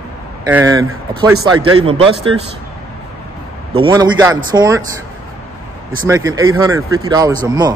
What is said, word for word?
And a place like Dave and Buster's, the one that we got in Torrance, it's making eight hundred fifty dollars a month.